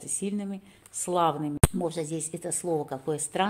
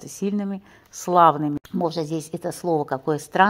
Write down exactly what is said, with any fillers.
сильными, славными. Может, здесь это слово какое странное.